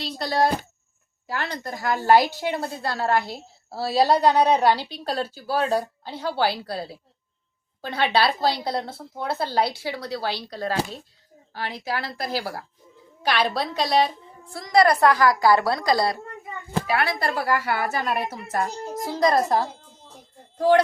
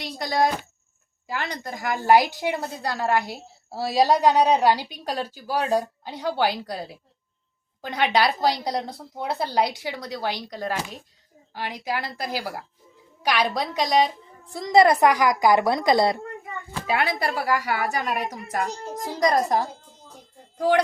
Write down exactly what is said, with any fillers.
Pink colour, त्यानंतर हा light shade मध्ये जाणार आहे, याला जाणार आहे राणी पिंक कलरची बॉर्डर आणि हा वाईन कलर आहे, पण हा डार्क वाईन कलर नसून थोडासा लाईट शेड मध्ये वाईन कलर आहे. आणि त्यानंतर हे बघा कार्बन कलर, सुंदर असा हा कार्बन कलर. त्यानंतर बघा हा जाणार आहे तुमचा सुंदर असा थोडा